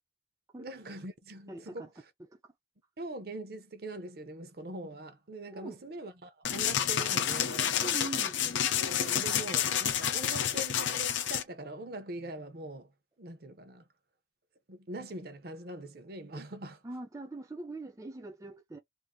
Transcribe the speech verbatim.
なんかね、すやりすごくたかったこととか。超現実的なんですよね、息子の方は。で、なんかうん。娘は音楽系なので、うんうん。なんかでも、なんか音楽系に友達来ちゃったから、音楽以外はもう、なんていうのかな、なしみたいな感じなんですよね、今。ああ、じゃあ、でもすごくいいですね、意志が強くて。